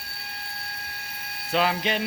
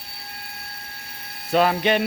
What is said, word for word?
So I'm getting